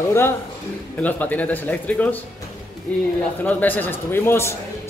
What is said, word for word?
Ahora en los patinetes eléctricos y hace unos meses estuvimos